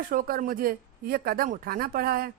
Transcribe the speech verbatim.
होकर मुझे ये कदम उठाना पड़ा है।